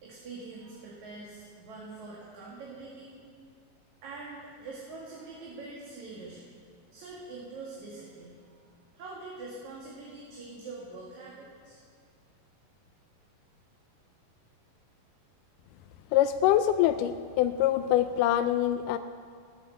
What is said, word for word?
Experience prepares one for accountability, and responsibility builds leadership. So it improves discipline. How did responsibility change your work habits? Responsibility improved my planning and